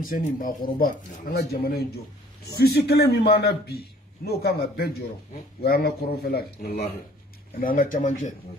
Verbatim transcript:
Seni ba koroba anga jamana njo sisi kele mi mana bi no kanga bejoro wa anga korofela wallahi ana anga chamanje